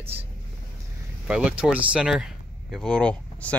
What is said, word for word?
If I look towards the center, we have a little center